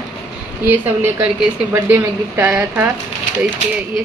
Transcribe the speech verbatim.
ये सब लेकर के इसके बर्थडे में गिफ्ट आया था, तो इसके ये